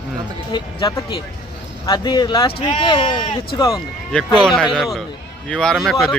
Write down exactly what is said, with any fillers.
జతకి. అది last week హెచ్చుగా ఉంది, ఎక్కువ ఉన్నాయి. ఈ వారమే కొద్దిగా